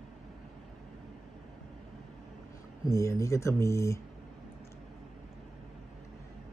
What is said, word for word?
นี่อันนี้ก็จะมี